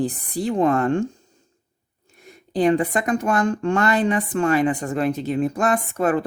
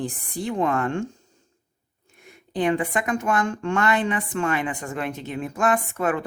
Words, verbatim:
is C one. And the second one, minus minus, is going to give me plus square root